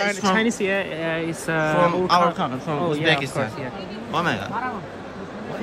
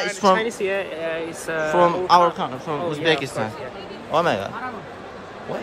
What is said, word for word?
It's from, Chinese here, uh, it's, uh, from our country, from Uzbekistan. Yeah. Oh my god.